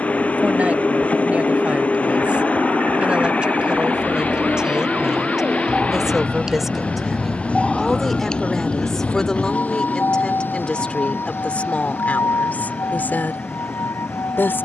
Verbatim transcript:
for night near the fireplace, an electric kettle for making tea at night, a silver biscuit tin, all the apparatus for the lonely, intent industry of the small hours. He said, "Best